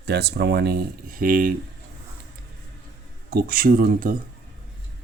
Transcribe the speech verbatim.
त्याचप्रमाणे हे कोक्षी वृंत